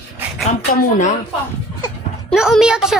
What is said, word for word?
Camp ka muna. No, umiyak siya.